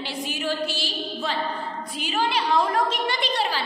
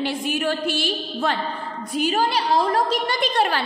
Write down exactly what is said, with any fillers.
અને ઝીરો થી one. Zero ને અવલોકિત નથી કરવાના,